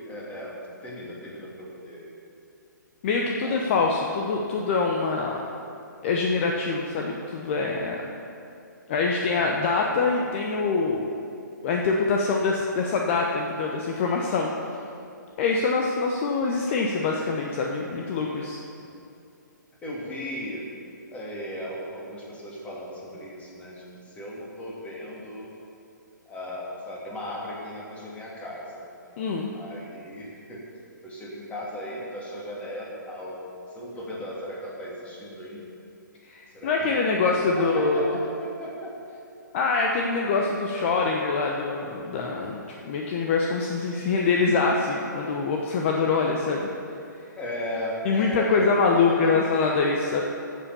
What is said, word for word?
É, termina, termina para poder. Meio que tudo é falso, tudo, tudo é uma. É generativo, sabe? Tudo é. A gente tem a data e tem o. A interpretação dessa, dessa data, entendeu? Dessa informação. É isso, é a nossa, nossa existência, basicamente, sabe? Muito louco isso. Eu vi é, algumas pessoas falando sobre isso, né? Tipo, se eu não tô vendo, uh, sabe, tem uma árvore aqui na frente da minha casa. Hum. Aí eu chego em casa aí, fecho a janela e tal. Se eu não tô vendo ela, será que ela tá existindo aí? Será não é aquele que... negócio do... Ah, é aquele negócio do Schrödinger lá, do, da... meio que o universo como se se renderizasse quando o observador olha, sabe? É... E muita coisa maluca relacionada a isso, sabe?